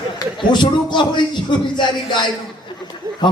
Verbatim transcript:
પૂછડું કહું બીચારી ગાય